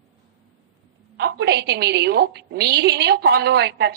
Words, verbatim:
అప్పుడైతే మీరు మీరినే ఫాలో అవుతారు.